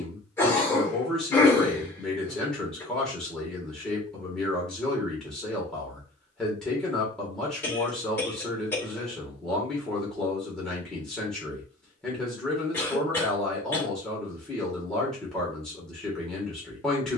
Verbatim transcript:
When overseas trade made its entrance cautiously in the shape of a mere auxiliary to sail power, had taken up a much more self-assertive position long before the close of the nineteenth century, and has driven its former ally almost out of the field in large departments of the shipping industry. Owing to